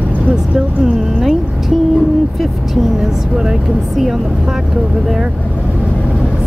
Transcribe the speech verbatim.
It was built in nineteen fifteen is what I can see on the plaque over there.